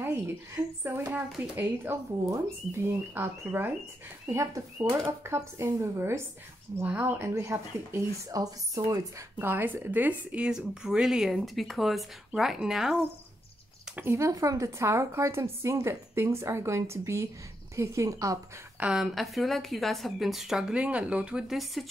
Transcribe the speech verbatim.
Okay, so we have the Eight of Wands being upright. We have the Four of Cups in reverse. Wow, and we have the Ace of Swords. Guys, this is brilliant because right now, even from the tarot cards, I'm seeing that things are going to be picking up. Um, I feel like you guys have been struggling a lot with this situation.